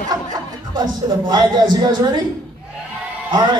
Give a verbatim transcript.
Question of all right, guys, you guys ready? All right.